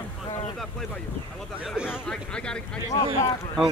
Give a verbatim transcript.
I love that play by you. I love that play by you. I, I got it. I got it.